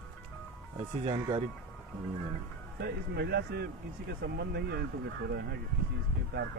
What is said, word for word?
ऐसी जानकारी नहीं मैंने। सर इस महिला से किसी का संबंध नहीं है तो हो रहा है कि किसी इसके कार